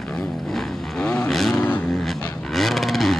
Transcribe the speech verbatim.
(no speech)